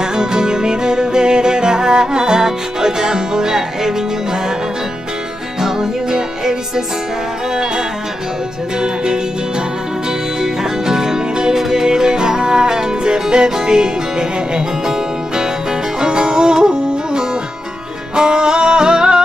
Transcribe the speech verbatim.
Kunyumiruberera otambula ebinyuma onyuya ebisesa otambula ebinyuma kunyumiruberera nze baby oh oh